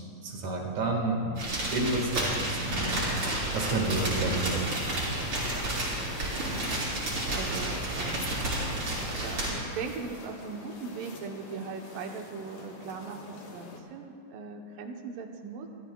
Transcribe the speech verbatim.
zu sagen. Dann den wird es nicht. Was könnte das sein? Ich denke, du bist auf so einem guten Weg, wenn du dir halt weiter so klar machst, dass du da ein bisschen äh, Grenzen setzen musst.